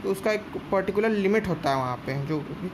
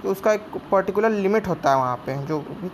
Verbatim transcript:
तो उसका एक पर्टिकुलर लिमिट होता है वहाँ पे जो